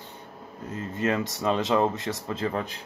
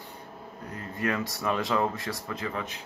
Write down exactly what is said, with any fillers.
więc należałoby się spodziewać